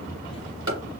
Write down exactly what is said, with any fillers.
(no speech)